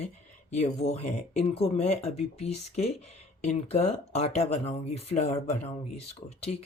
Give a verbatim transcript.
ये वो हैं। इनको मैं अभी पीस के इनका आटा बनाऊंगी, फ्लावर बनाऊंगी इसको, ठीक।